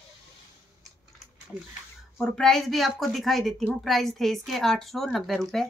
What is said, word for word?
और प्राइस भी आपको दिखाई देती हूँ, प्राइस थे इसके आठ सौ नब्बे रुपये।